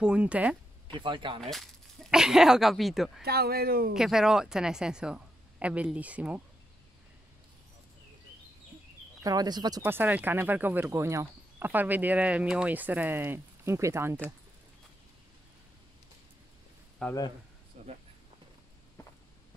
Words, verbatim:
ponte. Che fa il cane? Eh, ho capito. Ciao Velu! Che però, cioè nel senso, è bellissimo. Però adesso faccio passare il cane perché ho vergogna a far vedere il mio essere inquietante. Vabbè. Vabbè.